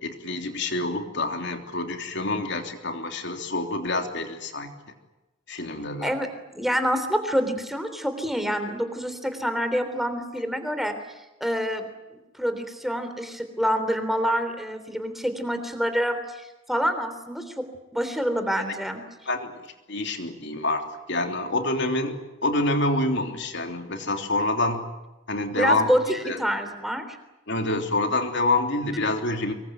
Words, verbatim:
etkileyici bir şey olup da hani prodüksiyonun gerçekten başarısız olduğu biraz belli sanki filmde de. Evet, yani aslında prodüksiyonu çok iyi. Yani dokuz yüz seksenlerde yapılan bir filme göre e, prodüksiyon, ışıklandırmalar, e, filmin çekim açıları falan aslında çok başarılı bence. Ben iş mi diyeyim artık, yani o dönemin o döneme uymamış yani. Mesela sonradan hani devam biraz gotik bir tarz var. Evet evet, sonradan devam değil de biraz böyle